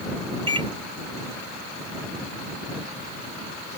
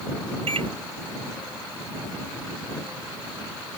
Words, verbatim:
(no speech)